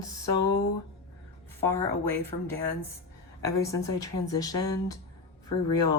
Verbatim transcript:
so far away from dance ever since I transitioned, for real.